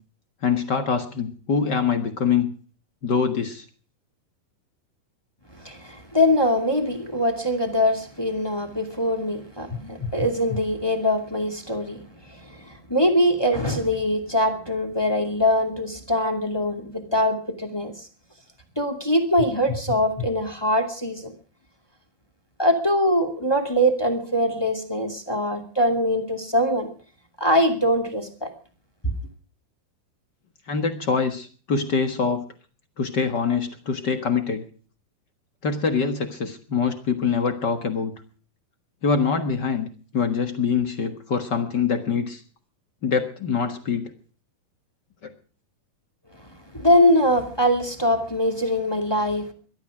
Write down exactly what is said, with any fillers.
and start asking, who am I becoming though this? Then uh, maybe watching others win uh, before me uh, isn't the end of my story. Maybe it's the chapter where I learn to stand alone without bitterness, to keep my heart soft in a hard season, uh, to not let unfairlessness uh, turn me into someone I don't respect. And that choice to stay soft, to stay honest, to stay committed, that's the real success most people never talk about. You are not behind, you are just being shaped for something that needs depth, not speed. Then uh, I'll stop measuring my life